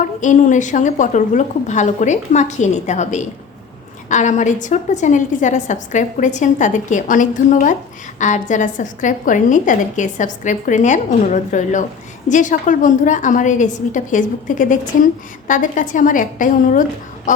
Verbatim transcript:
এই নুনের সঙ্গে পটলগুলো খুব ভালো করে মাখিয়ে নিতে হবে। আর আমার এই ছোট্ট চ্যানেলটি যারা সাবস্ক্রাইব করেছেন তাদেরকে অনেক ধন্যবাদ, আর যারা সাবস্ক্রাইব করেননি তাদেরকে সাবস্ক্রাইব করে নেওয়ার অনুরোধ রইল। যে সকল বন্ধুরা আমার এই রেসিপিটা ফেসবুক থেকে দেখছেন তাদের কাছে আমার একটাই অনুরোধ,